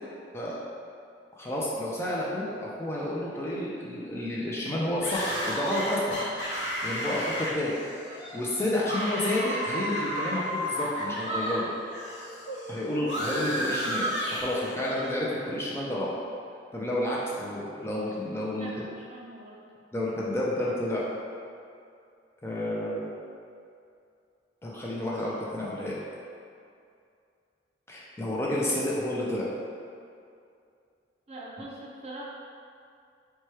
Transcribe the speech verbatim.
فخلاص لو سأل أخوه، أخوه هيقول له طريق ال الشمال هو الصح وده غلط أصلًا، لإن هو أخوه كداب، والصادق عشان هو صادق هيلغي كلام أخوه بالضبط مش هيغيّره، فهيقول هيقول له الطريق الشمال، فخلاص هو فعلًا كده عرف الطريق الشمال ده غلط. طب لو العكس لو لو لو ال لأ طبعًا غلط. لو الكداب ده طلع آآ طب خلّيني واحدة واحدة كده أقولها لِك. لو الراجل الصادق هو اللي طلع. لأ بُص بصراحة